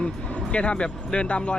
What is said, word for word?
แกทำแบบเดินตามรอย